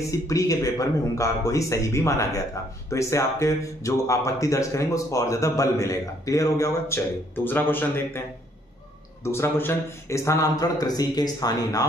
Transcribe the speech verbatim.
इसी प्री के पेपर में हुंकार को ही सही भी माना गया था। तो इससे आपके जो आपत्ति दर्ज करेंगे उसको और ज्यादा बल मिलेगा। क्लियर हो गया होगा। चलिए दूसरा क्वेश्चन देखते हैं। दूसरा क्वेश्चन, स्थानांतरण कृषि के स्थानीय नाम